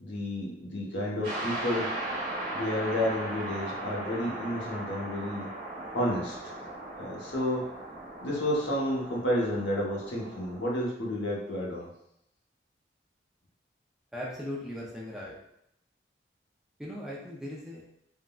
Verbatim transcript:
the the kind of people they are there in village are very innocent and very honest. Uh, so this was some comparison that I was thinking. What else would you like to add on? Absolutely, you are saying right. You know, I think there is a